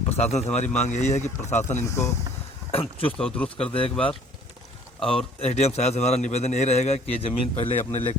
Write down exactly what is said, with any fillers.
प्रशासन से हमारी मांग यही है कि प्रशासन इनको चुस्त और दुरुस्त कर दे एक बार, और एसडीएम साहब से हमारा निवेदन यही रहेगा कि ये ज़मीन पहले अपने लिए